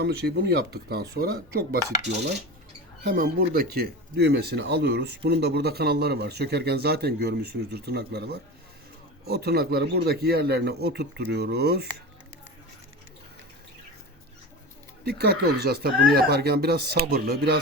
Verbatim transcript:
Şey, bunu yaptıktan sonra çok basit bir olay. Hemen buradaki düğmesini alıyoruz. Bunun da burada kanalları var. Sökerken zaten görmüşsünüzdür, tırnakları var. O tırnakları buradaki yerlerine oturtturuyoruz. Dikkatli olacağız tabi bunu yaparken. Biraz sabırlı, biraz